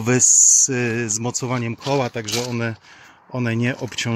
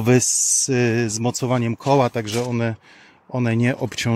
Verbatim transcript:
z, z mocowaniem koła, także one, one nie obciążają.